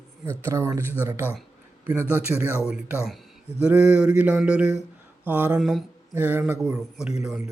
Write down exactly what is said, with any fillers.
എത്ര വേണ്ടിച്ച് തരാം കേട്ടോ. പിന്നെ ഇതാ ചെറിയ ആവോലി കേട്ടോ. ഇതൊരു ഒരു കിലോയിലൊരു ആറെണ്ണം ഏഴെണ്ണമൊക്കെ വീഴും ഒരു കിലോയിൽ.